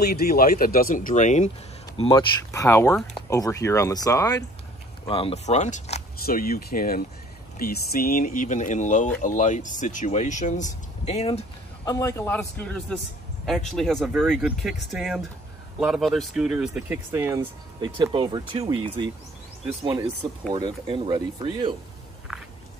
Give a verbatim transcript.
L E D light that doesn't drain much power over here on the side, on the front, so you can be seen even in low light situations. And unlike a lot of scooters, this actually has a very good kickstand. A lot of other scooters, the kickstands, they tip over too easy. This one is supportive and ready for you.